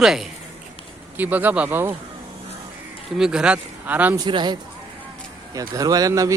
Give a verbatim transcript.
आहे की बघा बाबा हो, तुम्ही घरात आरामशीर आहेत, या घरवाल्यांना बी